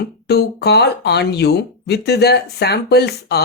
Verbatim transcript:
to call on you with the samples of